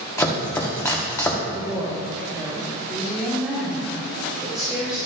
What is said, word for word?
Lord, help me. Amen. It seriously